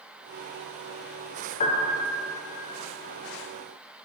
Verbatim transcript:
(no speech)